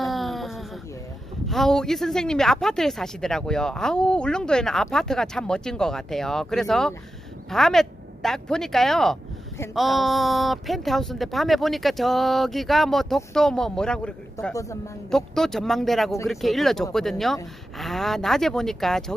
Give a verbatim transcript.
아우, 이 선생님이 아파트에 사시더라고요. 아우, 울릉도에는 아파트가 참 멋진 것 같아요. 그래서 밤에 딱 보니까요. 펜트하우스. 어, 펜트하우스인데 밤에 보니까 저기가 뭐 독도 뭐 뭐라고 그럴까? 독도 전망대. 독도 전망대라고 그렇게 일러줬거든요. 네. 아, 낮에 보니까 저